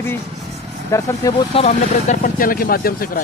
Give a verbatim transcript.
भी दर्शन थे वो सब हमने ब्रज दर्पण चैनल के माध्यम से कराए।